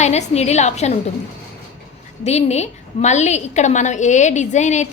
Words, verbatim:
Minus needle option ఉంటుంది. దీన్ని మళ్ళీ ఇక్కడ మనం ఏ డిజైన్ అయితే